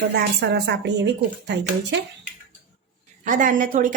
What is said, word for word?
તો દાળ સરસ આપણી એવી કૂક થઈ ગઈ છે. આ દાળને થોડીક